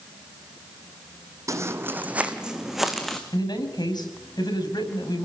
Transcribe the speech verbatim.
And in any case, if it is written that we